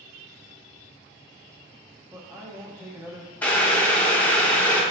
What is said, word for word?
But I won't take another